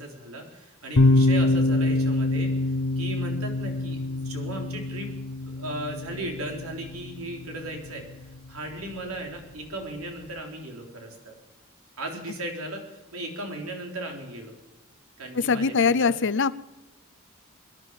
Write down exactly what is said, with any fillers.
झाला आणि विषय असा झाला ह्याच्यामध्ये, की म्हणतात ना, की जेव्हा आमची ट्रिप अ, झाली, डन झाली, की हे इकडे जायचंय. हार्डली मला आहे ना, एका महिन्यानंतर आम्ही गेलो खरंच तर. आज डिसाईड झालं, मग एका महिन्यानंतर आम्ही गेलो. कारण ते की सगळी माझे तयारी मित्र असेल ना?